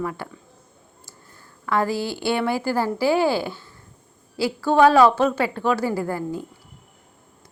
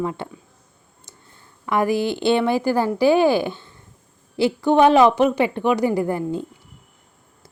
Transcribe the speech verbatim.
అన్నమాట. అది ఏమవుతుందంటే ఎక్కువ లోపలికి పెట్టకూడదండి దాన్ని.